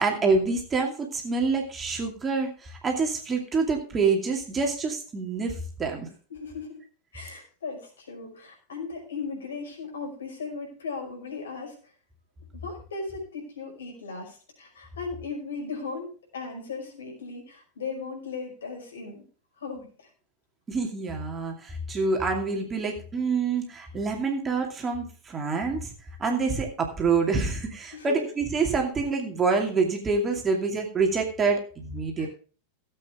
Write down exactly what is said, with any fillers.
and every stamp would smell like sugar. I just flip through the pages just to sniff them. That's true. And the immigration officer would probably ask, "What dessert did you eat last?" And if we don't answer sweetly, they won't let us in. Oh, Yeah, true. And we'll be like, mm, lemon tart from France, and they say approved. But if we say something like boiled vegetables, they'll be just rejected immediately.